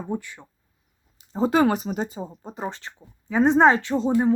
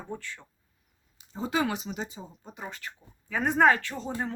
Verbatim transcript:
будь-що. Готуємось ми до цього потрошечку. Я не знаю, чого не можу.